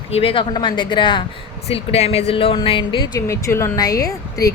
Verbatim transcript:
ఇవే కాకుండా మన దగ్గర సిల్క్ డ్యామేజ్లో ఉన్నాయండి, జిమ్మిచ్చులు ఉన్నాయి. త్రీ